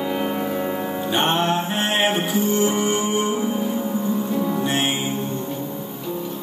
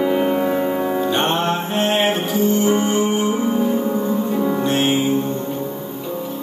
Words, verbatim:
And I have a cool